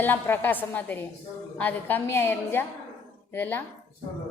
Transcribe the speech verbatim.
இதெல்லாம் பிரகாசமாக தெரியும். அது கம்மியாக எரிஞ்சால் இதெல்லாம்